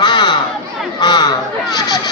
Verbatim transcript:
Ah, ah.